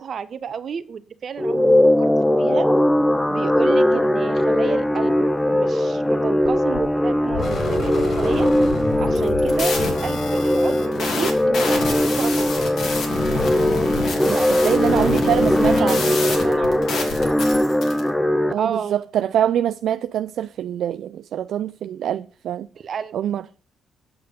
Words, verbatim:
عجيبة قوي وإن فعلا عمري ما فكرت فيها. بيقولك إن خلايا القلب مش بتنقسم وبتبقى متساوية الخلايا، عشان كده القلب العضو الوحيد اللي ازاي ده؟ انا عمري فعلا ما سمعت عنه. اه اه بالظبط، انا فعلا عمري ما سمعت كانسر في ال... يعني سرطان في القلب فعلا، القلب اول مرة.